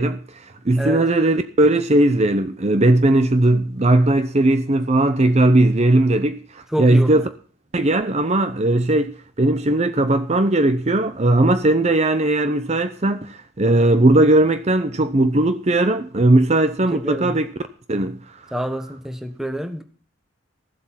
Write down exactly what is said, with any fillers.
Üstüne Evet. de dedik böyle şey izleyelim. Ee, Batman'in şu The Dark Knight serisini falan tekrar bir izleyelim dedik. Ya Çok iyi olur. istiyorsan gel ama e, şey benim şimdi kapatmam gerekiyor. E, Ama senin de yani eğer müsaitsen e, burada görmekten çok mutluluk duyarım. E, Müsaitsen Teşekkür mutlaka ederim. bekliyorum seni. Sağ olasın. Teşekkür ederim.